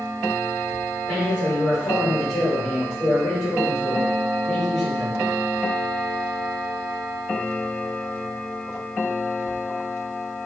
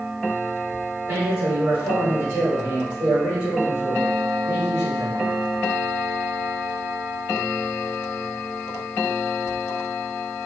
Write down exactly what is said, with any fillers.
And so you are following the cello hands. They are ready to open for you. Make use of them.